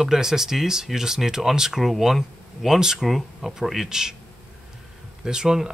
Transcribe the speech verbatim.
of the S S Ds, you just need to unscrew one one screw per each. This one